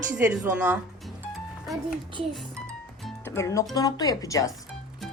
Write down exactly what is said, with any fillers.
çizeriz onu. Hadi çiz. Böyle nokta nokta yapacağız.